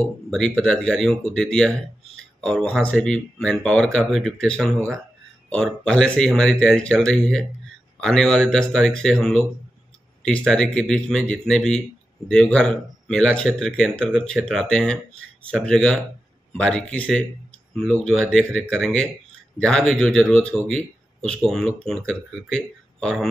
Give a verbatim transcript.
बड़ी पदाधिकारियों को दे दिया है और वहाँ से भी मैन पावर का भी डिप्यूटेशन होगा और पहले से ही हमारी तैयारी चल रही है। आने वाले दस तारीख से हम लोग तीस तारीख के बीच में जितने भी देवघर मेला क्षेत्र के अंतर्गत क्षेत्र आते हैं सब जगह बारीकी से हम लोग जो है देख रेख करेंगे। जहाँ भी जो ज़रूरत होगी उसको हम लोग पूर्ण कर करके और हम